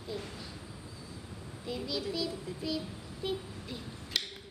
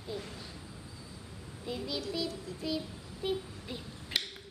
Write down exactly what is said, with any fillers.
Beep. Beep, beep, beep, beep, beep, beep.